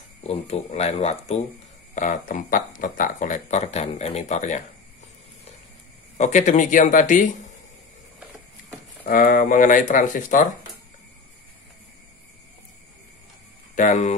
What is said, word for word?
untuk lain waktu uh, tempat letak kolektor dan emitornya. Oke, demikian tadi uh, mengenai transistor. Dan